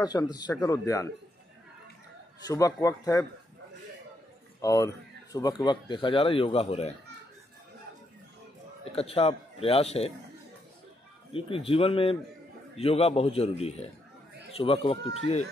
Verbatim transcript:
चंद्रशेखर उद्यान सुबह का वक्त है और सुबह के वक्त देखा जा रहा है योगा हो रहे हैं। एक अच्छा प्रयास है क्योंकि जीवन में योगा बहुत ज़रूरी है। सुबह के वक्त उठिए,